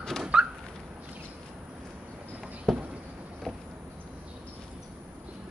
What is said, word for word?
(no speech)